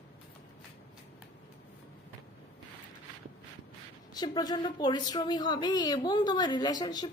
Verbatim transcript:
সে প্রচন্ড পরিশ্রমী হবে এবং তোমার রিলেশনশিপ